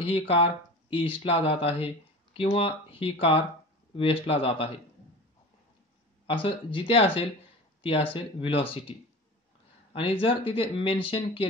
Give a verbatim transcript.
ही car ईस्टला जात आहे किंवा ही कार वेस्टला जात आहे, असं जिथे असेल ती असेल व्हेलॉसिटी. आणि जर तिथे मेन्शन केलं